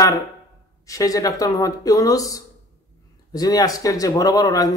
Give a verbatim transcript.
আর সেই যে ডক্টর মোহাম্মদ ইউনূস, যিনি আজকের যে বড় বড় রাজনীতি